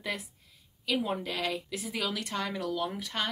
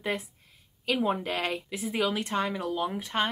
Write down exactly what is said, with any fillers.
this in one day. This is the only time in a long time